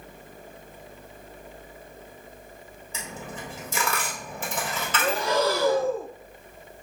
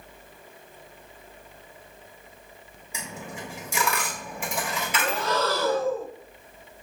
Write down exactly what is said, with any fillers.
(no speech)